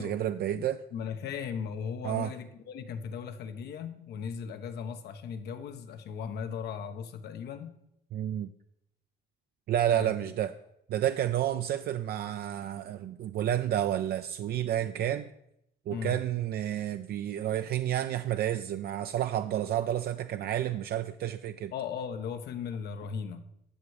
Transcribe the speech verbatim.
جايب بلد بعيده. ما انا فاهم، وهو ماجد اه. الكدواني كان في دولة خليجية ونزل اجازة مصر عشان يتجوز، عشان هو عمال يدور على عروسة تقريبا. مم. لا لا لا، مش ده. ده ده كان هو مسافر مع بولندا ولا السويد ايا كان. امم. وكان آه، بي- رايحين يعني احمد عز مع صلاح عبد الله. صلاح عبد الله ساعتها كان عالم مش عارف اكتشف ايه كده. اه اه، اللي هو فيلم الرهينة.